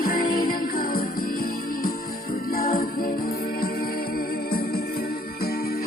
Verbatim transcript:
(no speech)